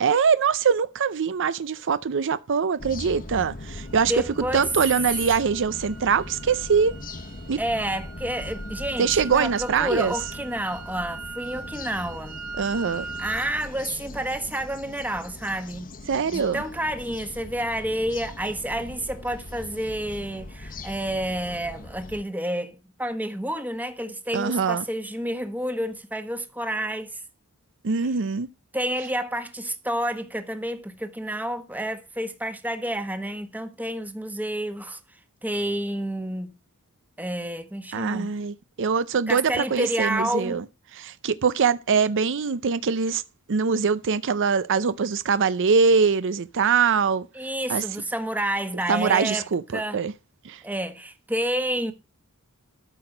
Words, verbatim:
É, nossa, eu nunca vi imagem de foto do Japão, acredita? Eu acho Depois... que eu fico tanto olhando ali a região central que esqueci. Me... É, porque, gente... Você chegou aí nas praias? Okinawa, ó, fui em Okinawa. Uhum. A água, assim, parece água mineral, sabe? Sério? Tão clarinha, você vê a areia, aí ali você pode fazer é, aquele é, mergulho, né? Que eles têm uhum. os passeios de mergulho, onde você vai ver os corais. Uhum. Tem ali a parte histórica também, porque Okinawa é, fez parte da guerra, né? Então tem os museus, tem... É, como é que chama? Ai, eu sou doida Castelo pra conhecer Imperial. Museu. Que, porque é, é bem... Tem aqueles... No museu tem aquelas... As roupas dos cavaleiros e tal. Isso, assim, dos samurais da samurais, época. Desculpa. É. é. Tem...